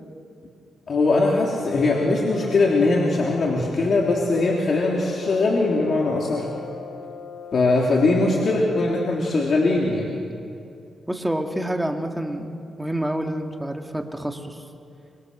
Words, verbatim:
هو أنا حاسس هي مش مشكلة إن هي مش عاملة مشكلة، بس هي مخلّيانا مش شغّالين بمعنى أصح، ف فدي مشكلة كون إن إحنا مش شغّالين يعني. بص، هو في حاجة عامة مهمة أوي لازم تبقى عارفها: التخصص.